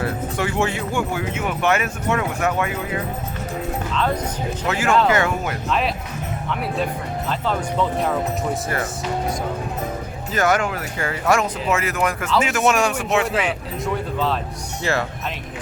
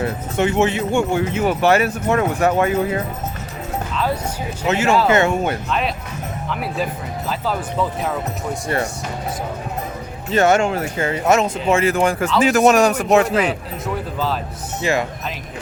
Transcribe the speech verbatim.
So were you what, were you a Biden supporter? Was that why you were here? I was just here to check it out. Oh, you don't care who wins? I, I'm indifferent. I thought it was both terrible choices. Yeah. So. Yeah, I don't really care. I don't support yeah. either one because neither one of them supports me. The, enjoy the vibes. Yeah. I didn't care.